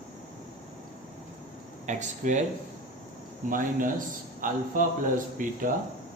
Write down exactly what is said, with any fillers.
x square minus alpha plus beta